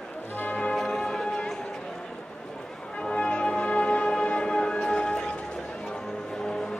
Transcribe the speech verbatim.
(no speech)